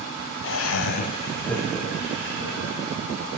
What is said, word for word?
(no speech)